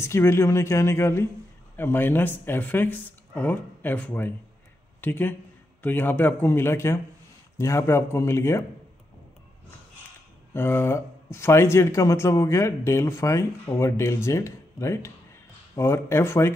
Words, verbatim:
इसकी वैल्यू हमने क्या निकाली, माइनस एफ एक्स और एफ वाई। ठीक है, तो यहाँ पे आपको मिला क्या, यहाँ पे आपको मिल गया फाई जेड का मतलब हो गया del phi over del Z, right, और एफ वाई